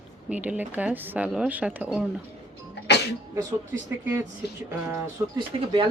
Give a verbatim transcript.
মিডলে কাজ, সালোয়ার সাথে ওড়না। ছত্রিশ থেকে ছত্রিশ থেকে